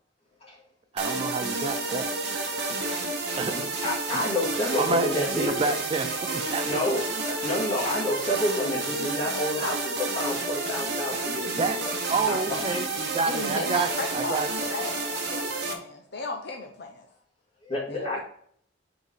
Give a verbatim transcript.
I don't know how you got that. I, I know several women that did back then. No, no, no. I know several women who did not own houses for around twenty thousand dollars. That oh, okay, got it. I got it. I got it. They on payment plans. That, that I,